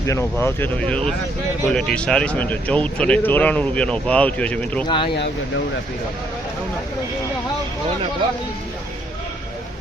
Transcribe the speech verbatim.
રૂપિયાનો ભાવ થયો. તમે જોયું ક્વોલિટી સારી છે મિત્રો. ચૌદસો ને ચોરાણું રૂપિયાનો ભાવ થયો છે મિત્રો.